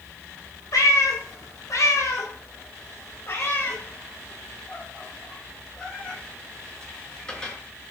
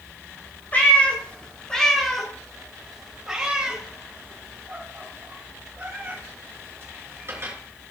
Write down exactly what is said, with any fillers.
(no speech)